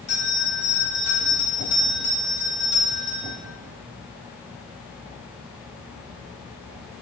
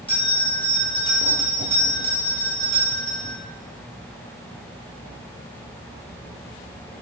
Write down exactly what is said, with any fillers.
(no speech)